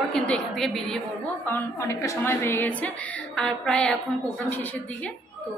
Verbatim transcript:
কিন্তু এখান থেকে বেরিয়ে পড়বো, কারণ অনেকটা সময় হয়ে গেছে আর প্রায় এখন প্রোগ্রাম শেষের দিকে। তো